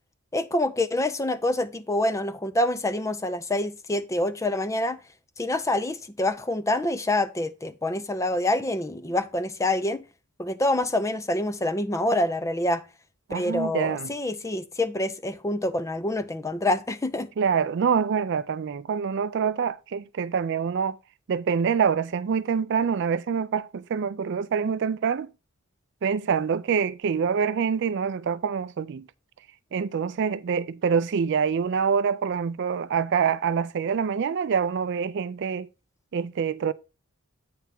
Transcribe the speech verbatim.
Es como que no es una cosa tipo, bueno, nos juntamos y salimos a las seis siete ocho de la mañana. Si no salís, si te vas juntando y ya te, te pones al lado de alguien y, y vas con ese alguien, porque todos más o menos salimos a la misma hora, la realidad. Ah, Pero ya. sí, sí, siempre es, es junto con alguno te encontrás. Claro, no, es verdad también. Cuando uno trota, este, también uno, depende de la hora. Si es muy temprano, una vez se me, pa- se me ocurrió salir muy temprano pensando que, que iba a haber gente y no, yo estaba como solito. Entonces, de, pero sí, ya hay una hora, por ejemplo, acá a las seis de la mañana ya uno ve gente, este,